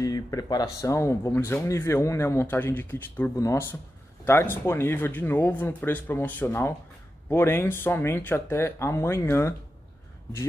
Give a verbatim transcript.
de preparação, vamos dizer um nível um, né, a montagem de kit turbo nosso, está disponível de novo no preço promocional, porém somente até amanhã, dia